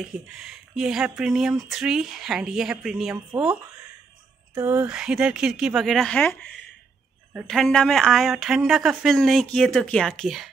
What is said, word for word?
देखिए ये है प्रीमियम थ्री एंड ये है प्रीमियम फोर। तो इधर खिड़की वगैरह है। ठंडा में आए और ठंडा का फील नहीं किए तो क्या किए।